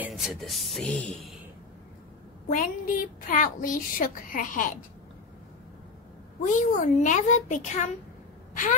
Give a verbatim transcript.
into the sea. Wendy proudly shook her head. We will never become